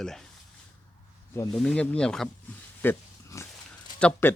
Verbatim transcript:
เลยส่วนตรงนี้เงียบๆครับเป็ดเจ้าเป็ด